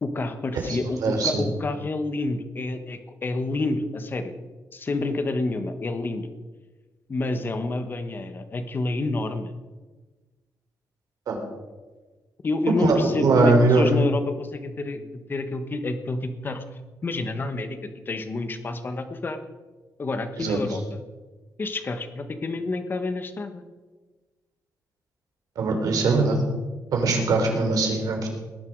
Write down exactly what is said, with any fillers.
O carro parecia, o, o, o carro é lindo, é, é, é lindo, a sério, sem brincadeira nenhuma, é lindo, mas é uma banheira, aquilo é enorme. Ah. Eu, eu não percebo como é que as pessoas na Europa conseguem ter, ter aquele, aquele tipo de carros. Imagina, na América tu tens muito espaço para andar com o carro, agora aqui Exato. na Europa, estes carros praticamente nem cabem na estrada. Isso é verdade, mas são carros mesmo assim grandes.